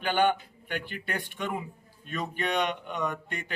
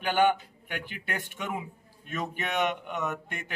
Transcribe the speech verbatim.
आपल्याला त्याची टेस्ट करून योग्य ते